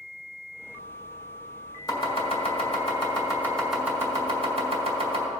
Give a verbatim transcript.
(no speech)